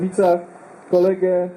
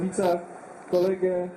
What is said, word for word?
widzę kolegę